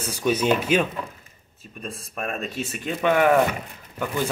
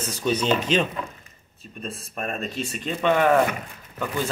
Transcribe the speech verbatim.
Essas coisinhas aqui, ó. Tipo dessas paradas aqui. Isso aqui é pra, pra coisar